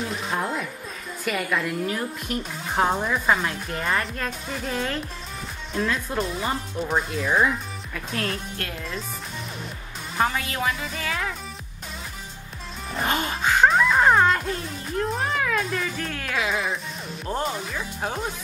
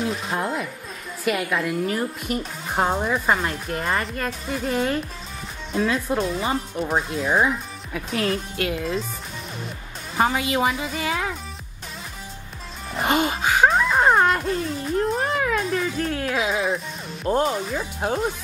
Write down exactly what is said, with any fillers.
New collar. See, I got a new pink collar from my dad yesterday. And this little lump over here, I think, is... Mom, are you under there? Oh, hi! You are under there! Oh, your toes